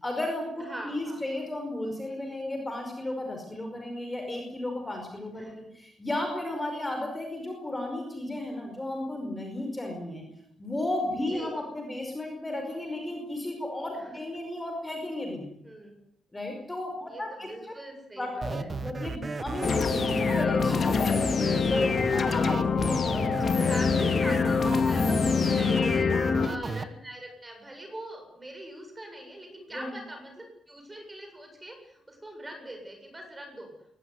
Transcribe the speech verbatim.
अगर हमको हाँ, चीज़ हाँ। चाहिए तो हम होलसेल में लेंगे, पाँच किलो का दस किलो करेंगे या एक किलो का पाँच किलो करेंगे। या फिर हमारी आदत है कि जो पुरानी चीज़ें हैं ना, जो हमको नहीं चाहिए, वो भी हम जी। अपने बेसमेंट में रखेंगे लेकिन किसी को और देंगे नहीं और फेंकेंगे भी नहीं, हुँ। राइट? तो ये मतलब तो इट्स जस्ट बिल्कुल सही क्लटर बात है। मतलब ये फैमिली के साथ तो मुझे ऐसा कुछ अ, रखना है रखना है, भले वो मेरे यूज़ का नहीं है, लेकिन क्या राइट। पता मतलब फ्यूचर के लिए सोच के उसको हम रख देते हैं कि बस रख दो।